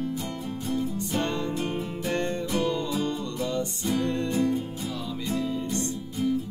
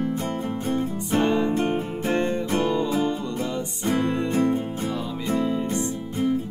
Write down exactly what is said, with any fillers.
(no speech)